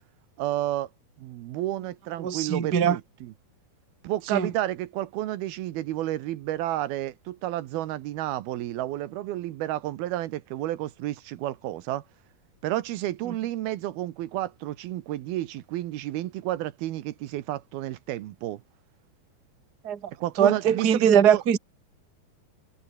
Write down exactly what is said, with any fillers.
eh, buono e tranquillo per Possibile. tutti. Può Sì. capitare che qualcuno decide di voler liberare tutta la zona di Napoli, la vuole proprio liberare completamente perché vuole costruirci qualcosa. Però ci sei tu lì in mezzo con quei quattro, cinque, dieci, quindici, venti quadratini che ti sei fatto nel tempo. E Esatto. qualcuno, E visto quindi che deve tu acquistare.